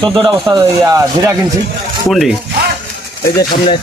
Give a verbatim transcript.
চোদ্দটা বস্তা জিরা কিনছি। কোনটি? এই যে সামনে।